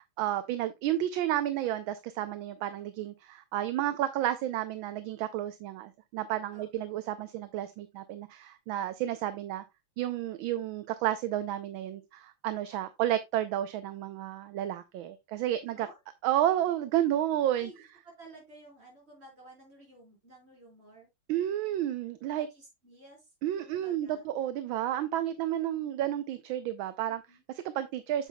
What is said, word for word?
ah, pinag yung teacher namin na yun ta's kasama niya yung parang naging, ah, yung mga kaklase namin na naging ka-close niya nga na parang may pinag-uusapan sina classmate namin na na sinasabi na yung yung kaklase daw namin na yun ano siya, collector daw siya ng mga lalaki. Kasi nagka Ah, oo, gano'n. ay gusto ko talaga yung ano, gumagawa ng rium ng rumor, Hmm, like tsismis, mm, kumbaga. totoo, 'di ba? Ang pangit naman ng gano'ng teacher, 'di ba? Parang Mm. kasi kapag teachers